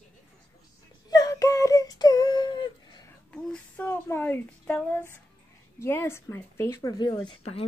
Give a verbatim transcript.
Look at his tits! What's up, my fellas? Yes, my face reveal is finally